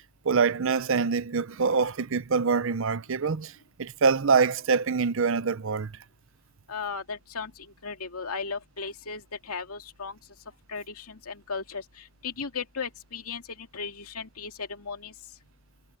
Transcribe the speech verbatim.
Politeness and the people of the people were remarkable. It felt like stepping into another world. Uh, that sounds incredible. I love places that have a strong sense of traditions and cultures. Did you get to experience any tradition tea ceremonies?